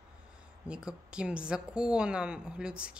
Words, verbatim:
никаким законам людским.